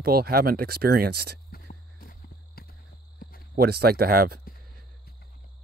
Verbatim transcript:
people haven't experienced what it's like to have